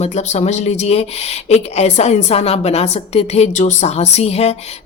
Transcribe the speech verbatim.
मतलब समझ लीजिए एक ऐसा इंसान आप बना सकते थे जो साहसी है,